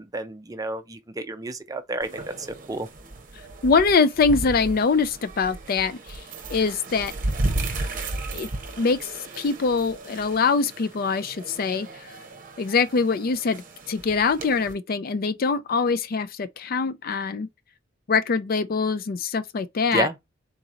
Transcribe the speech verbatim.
then, you know, you can get your music out there. I think that's so cool. One of the things that I noticed about that is that it makes people, it allows people, I should say, exactly what you said, to get out there and everything, and they don't always have to count on record labels and stuff like that. Yeah.